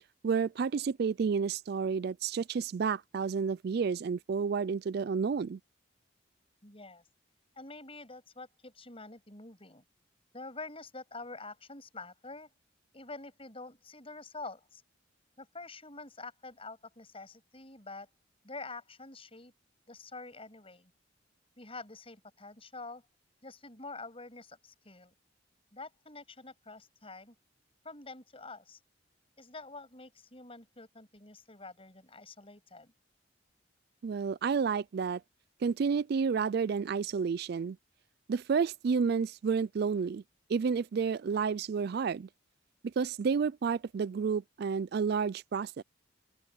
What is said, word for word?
We're participating in a story that stretches back thousands of years and forward into the unknown. Yes, and maybe that's what keeps humanity moving. The awareness that our actions matter, even if we don't see the results. The first humans acted out of necessity, but their actions shape the story anyway. We have the same potential, just with more awareness of scale. That connection across time, from them to us, is that what makes human feel continuously rather than isolated? Well, I like that continuity rather than isolation. The first humans weren't lonely, even if their lives were hard, because they were part of the group and a large process.